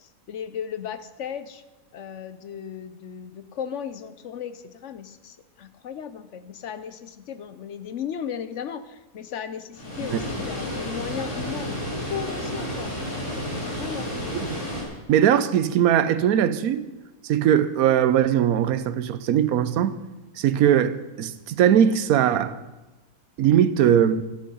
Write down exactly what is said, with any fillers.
les- le, le backstage euh, de, de- de comment ils ont tourné, et cetera. Mais c'est c'est incroyable en fait. Mais ça a nécessité, bon, on est des millions bien évidemment, mais ça a nécessité aussi un- des moyens humains colossaux, quoi. Vraiment. Mais d'ailleurs, ce qui, ce qui m'a étonné là-dessus, c'est que, euh, vas-y, on reste un peu sur Titanic pour l'instant, c'est que Titanic, ça limite. euh,